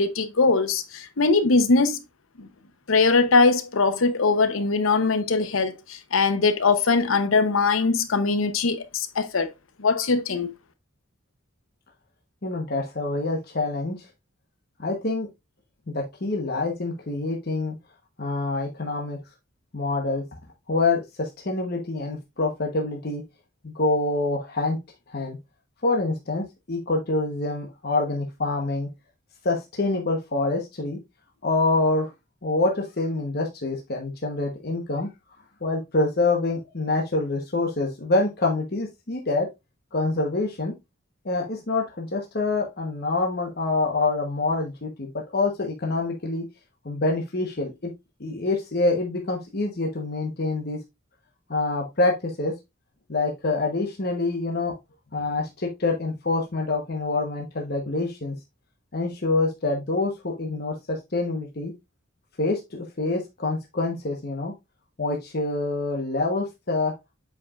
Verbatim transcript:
goals, many business prioritize profit over environmental health, and that often undermines community effort. What's your think? You know, that's a real challenge. I think the key lies in creating uh, economics models where sustainability and profitability go hand in hand. For instance, ecotourism, organic farming, sustainable forestry, or water saving industries can generate income while preserving natural resources. When communities see that conservation uh, is not just a, a normal uh, or a moral duty but also economically beneficial, it it's uh, it becomes easier to maintain these uh, practices. Like uh, additionally, you know, uh, stricter enforcement of environmental regulations ensures that those who ignore sustainability face to face consequences, you know, which uh, levels the